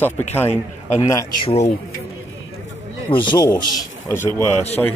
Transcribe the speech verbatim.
stuff became a natural resource, as it were. So